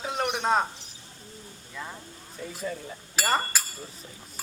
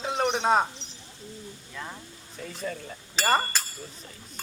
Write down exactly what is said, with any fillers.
விடுனா சைஸா இல்ல யா ஒரு சைஸ்